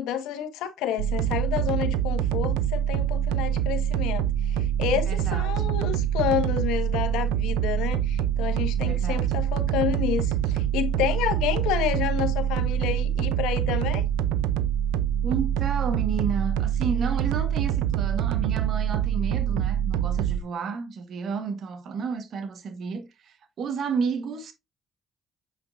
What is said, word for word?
Mudanças a gente só cresce, né, saiu da zona de conforto, você tem oportunidade de crescimento. Esses Verdade. são os planos mesmo da da vida, né, então a gente tem que sempre Verdade. estar focando nisso. E tem alguém planejando na sua família ir ir pra aí também? Então, menina, assim, não, eles não têm esse plano. A minha mãe, ela tem medo, né? Não gosta de voar de avião, então ela fala: "Não, eu espero você vir". Os amigos